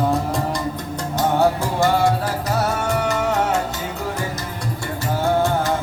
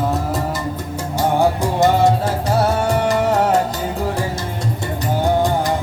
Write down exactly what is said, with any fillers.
ఆకు వాడక